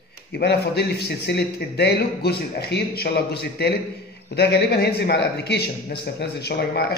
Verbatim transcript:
يبقى انا فاضل لي في سلسله الدايلوج الجزء الاخير ان شاء الله الجزء الثالث، وده غالبا هينزل مع الابلكيشن. الناس هتنزل ان شاء الله يا جماعه